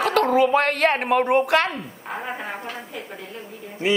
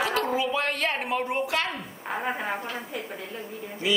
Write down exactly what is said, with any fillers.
ก็ต้องรวมไว้แย่เนี่ยมารวมกันอ้าวแล้วคณะพ่อท่านเทศประเด็นเรื่องนี้ด้วยนี่